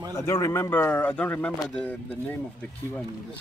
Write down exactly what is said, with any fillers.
I don't remember. I don't remember the the name of the Cuban.